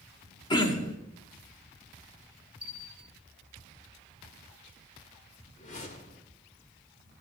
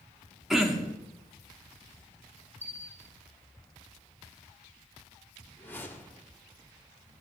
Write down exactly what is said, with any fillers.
(no speech)